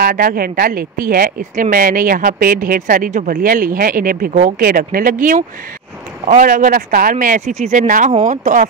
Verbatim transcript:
आधा घंटा लेती है, इसलिए मैंने यहाँ पे ढेर सारी जो बलियाँ ली हैं इन्हें भिगो के रखने लगी हूँ। और अगर अफ्तार में ऐसी चीज़ें ना हो तो